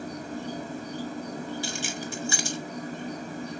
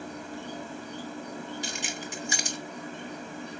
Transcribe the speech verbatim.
(no speech)